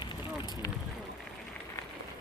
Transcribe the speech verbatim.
Okay.